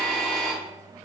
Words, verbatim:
(no speech)